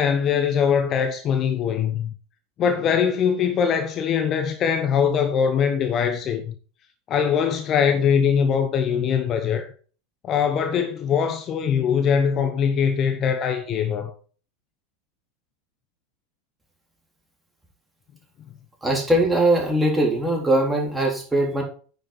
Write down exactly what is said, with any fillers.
and where is our tax money going? But very few people actually understand how the government divides it. I once tried reading about the union budget, uh, but it was so huge and complicated that I gave up. I studied a little, you know, government has paid money